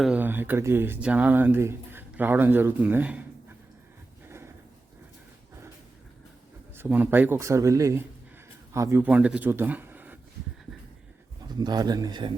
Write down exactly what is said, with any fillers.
ఇక్కడికి జనాలు అనేది రావడం జరుగుతుంది. సో మనం పైకి ఒకసారి వెళ్ళి ఆ వ్యూ పాయింట్ అయితే చూద్దాం. దారులు అన్నీ